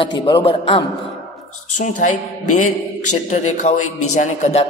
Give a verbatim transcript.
નથી, બરોબર। આમ શું થાય, બે ક્ષેત્ર રેખાઓ એકબીજાને કદાચ